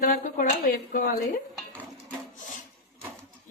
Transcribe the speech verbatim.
ఇంతవరకు కూడా వేపుకోవాలి.